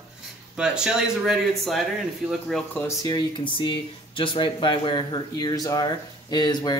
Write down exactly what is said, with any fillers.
But Shelly is a red-eared slider, and if you look real close here, you can see just right by where her ears are is where